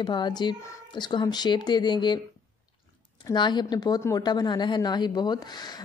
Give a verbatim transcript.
बाद जी इसको हम शेप दे देंगे। ना ही अपने बहुत मोटा बनाना है, ना ही बहुत